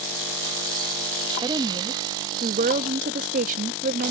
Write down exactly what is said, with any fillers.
At any rate, we whirled into the station with my